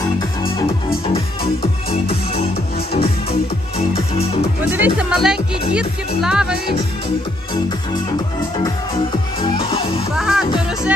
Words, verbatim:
Подивіться, маленькі дітки плавають. Багато рожевих.